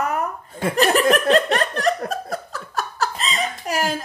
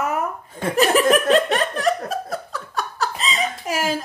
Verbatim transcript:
And